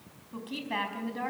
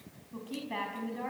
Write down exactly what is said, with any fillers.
We'll keep back in the dark.